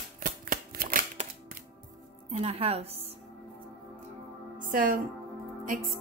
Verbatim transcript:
in a house. So